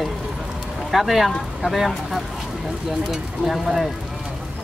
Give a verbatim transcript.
Kata yang, kata yang, yang, yang, yang mana?